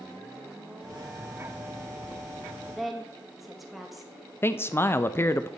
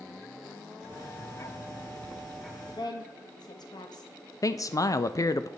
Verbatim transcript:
Then, said Scraps, a faint smile appeared upon